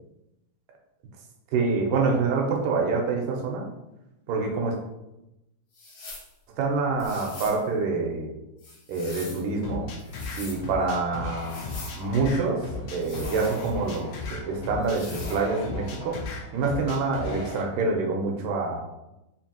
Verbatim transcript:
Sí, bueno, en general Puerto Vallarta y esta zona, porque como está en la parte de, eh, de turismo y para muchos eh, ya son como los estándares de playas en México, y más que nada el extranjero llegó mucho a,